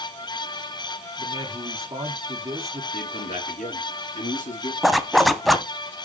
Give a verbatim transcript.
The man who responds to this would then come back again. And this is good.